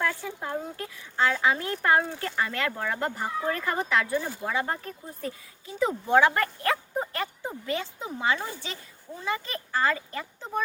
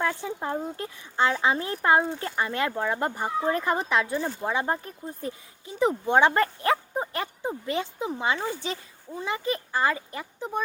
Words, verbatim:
পাচ্ছেন পাউরুটি, আর আমি এই পাউরুটি আমি আর বড়াবা ভাগ করে খাবো, তার জন্য বড়াবাকে খুঁজছি। কিন্তু বড়াবা এত এত ব্যস্ত মানুষ যে ওনাকে আর এত বড়